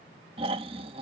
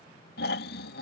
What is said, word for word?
(no speech)